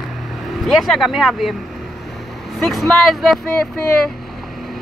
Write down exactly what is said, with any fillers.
Yes, I got me have him. Six miles there for, for